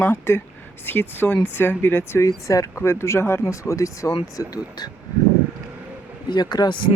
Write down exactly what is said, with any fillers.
мати схід сонця біля цієї церкви. Дуже гарно сходить сонце тут. Якраз